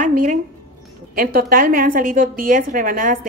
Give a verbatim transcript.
Miren, en total me han salido diez rebanadas de